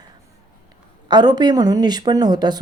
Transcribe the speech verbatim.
आरोपी म्हणून निष्पन्न होत असून